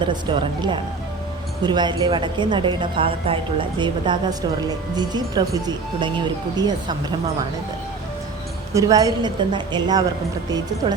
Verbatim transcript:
റെസ്റ്റോറൻറ്റിലാണ്. ഗുരുവായൂരിലെ വടക്കേ നടയുടെ ഭാഗത്തായിട്ടുള്ള ജയപതാക സ്റ്റോറിലെ ജിജി പ്രഭുജി തുടങ്ങിയ ഒരു പുതിയ സംരംഭമാണിത്. ഗുരുവായൂരിലെത്തുന്ന എല്ലാവർക്കും, പ്രത്യേകിച്ച്